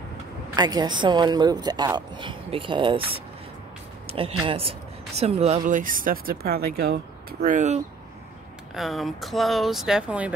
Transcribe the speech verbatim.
I guess someone moved out because it has some lovely stuff to probably go through. Um, clothes, definitely.